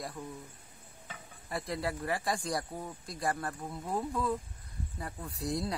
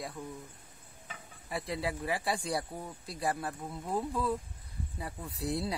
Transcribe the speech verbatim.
yahu atenda gura kazi ya kupiga mabumbumbu na kuvina.